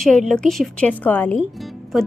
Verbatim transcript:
షేడ్లోకి shift చేసుకోవాలి.